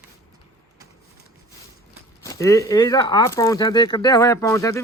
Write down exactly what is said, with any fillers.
ਇਹ ਇਹ ਜਿਹੜਾ ਆ ਪੌਂਚਾਂ ਤੇ ਕੱਢਿਆ ਹੋਇਆ ਪੌਂਚਾਂ ਤੇ